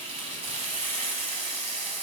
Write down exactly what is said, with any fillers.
(no speech)